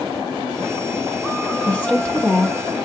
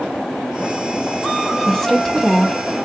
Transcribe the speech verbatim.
estrutural